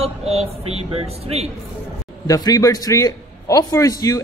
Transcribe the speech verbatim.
of Freebirds three. The Freebirds three offers you